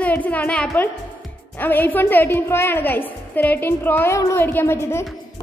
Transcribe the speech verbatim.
മേടിച്ചതാണ് apple iPhone thirteen pro ആണ് guys. Thirteen പ്രോയേ ഉള്ളൂ മേടിക്കാൻ പറ്റിയത്.